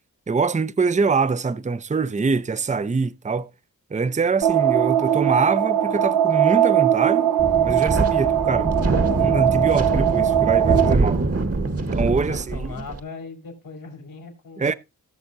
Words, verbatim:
Eu gosto muito de coisa gelada, sabe? Então, sorvete, açaí e tal. Antes era assim, eu, eu tomava porque eu tava com muita vontade, mas eu já sabia, tipo, cara, um antibiótico depois, porque vai, vai fazer mal. Então, hoje, Você assim, tomava e depois já vinha com.